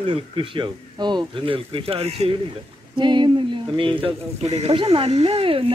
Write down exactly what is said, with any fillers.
നെൽകൃഷിയാവും. നെൽകൃഷി ആരും ചെയ്യണില്ല. പക്ഷെ നല്ല